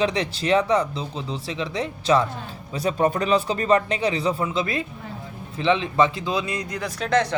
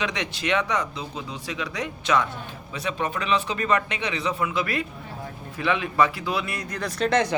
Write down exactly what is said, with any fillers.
कर दे छः आता, दो को दो से कर दे चार। वैसे प्रॉफिट एंड लॉस को भी बांटने का, रिजर्व फंड को भी। फिलहाल बाकी दो नहीं दिए थे इसलिए डैश